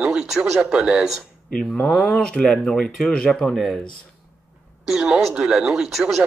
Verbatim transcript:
Nourriture japonaise. Il mange de la nourriture japonaise. Il mange de la nourriture japonaise.